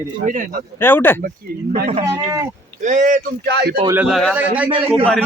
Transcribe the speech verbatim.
हे उठे तुमच्या खूप भारी